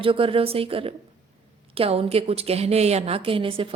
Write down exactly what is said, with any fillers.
जो कर रहे हो सही कर रहे हो, क्या उनके कुछ कहने या ना कहने से